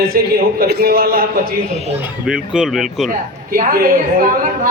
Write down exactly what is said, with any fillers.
जैसे गेहूँ कटने वाला है पच्चीस रुपये। बिल्कुल बिल्कुल।